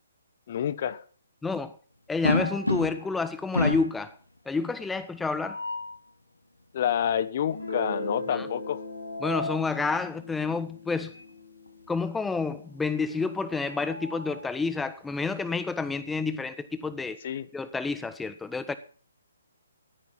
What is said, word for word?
Nunca. No, el ñame es un tubérculo así como la yuca. ¿La yuca sí la has escuchado hablar? La yuca, no, tampoco. Bueno, son acá, tenemos pues, como como bendecidos por tener varios tipos de hortalizas. Me imagino que en México también tienen diferentes tipos de, sí. de hortalizas, ¿cierto? De hortalizas.